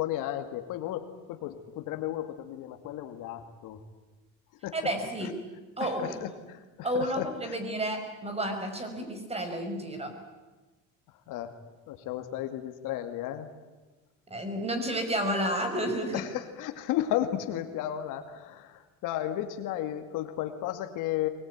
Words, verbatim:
neanche, poi, poi potrebbe uno potrebbe dire ma quello è un gatto. Eh beh sì, o, o uno potrebbe dire ma guarda c'è un pipistrello in giro. Eh, lasciamo stare i pipistrelli, eh? eh non ci mettiamo là. No, non ci mettiamo là. No, invece dai, con qualcosa che